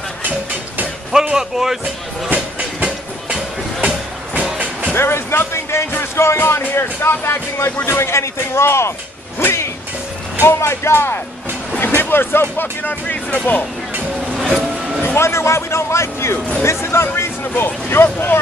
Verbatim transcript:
Huddle up, boys. There is nothing dangerous going on here. Stop acting like we're doing anything wrong. Please. Oh my God. You people are so fucking unreasonable. You wonder why we don't like you. This is unreasonable. You're poor.